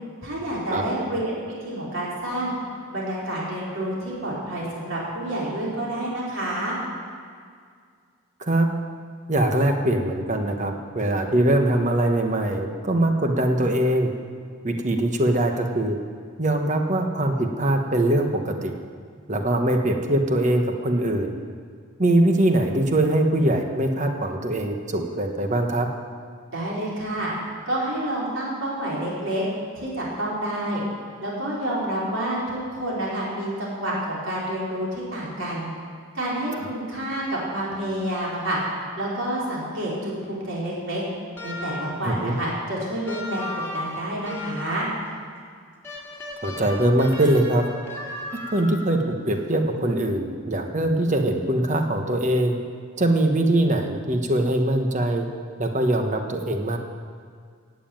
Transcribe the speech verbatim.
ถ้าอยากจะแลกเปลี่ยนวิธีของการสร้างบรรยากาศเรียนรู้ที่ปลอดภัยสำหรับผู้ใหญ่ด้วยก็ได้นะคะ ครับอยากแลกเปลี่ยนเหมือนกันนะครับเวลาที่เริ่มทำอะไรใหม่ๆก็มักกดดันตัวเองวิธีที่ช่วยได้ก็คือยอมรับว่าความผิดพลาดเป็นเรื่องปกติแล้วก็ไม่เปรียบเทียบตัวเองกับคนอื่นมีวิธีไหนที่ช่วยให้ผู้ใหญ่ไม่คาดหวังตัวเองสูงเกินไปบ้างครับได้เลยค่ะก็ให้ลองตั้งเป้าหมายเล็กๆที่จับต้องได้แล้วก็ยอมรับว่าทุกคนนะคะมีจังหวะของการเรียนรู้ที่ต่างกันการให้คุณค่ากับความพยายามอะค่ะแล้วก็สังเกตจุดภูมิใจเล็กๆในแต่ละวัอือฮึนนะคะจะช่วยลดแรงกดดันได้นะคะ เข้าใจเพิ่มมากขึ้นเลยครับถ้าคนที่เคยถูกเปรียบเทียบกับคนอื่นอยากเริ่มที่จะเห็นคุณค่าของตัวเองจะมีวิธีไหนที่ช่วยให้มั่นใจแล้วก็ยอมรับตัวเองมาก